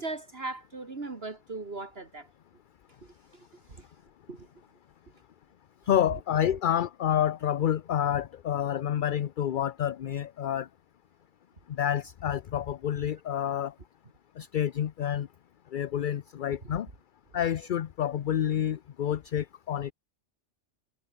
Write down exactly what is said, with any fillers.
Just have to remember to water them. Oh, I am uh, trouble at uh, remembering to water my uh, dals as probably uh, staging and rebellions right now. I should probably go check on it.